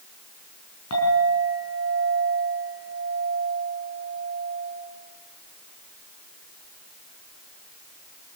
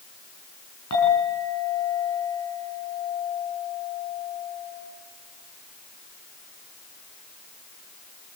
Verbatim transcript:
(no speech)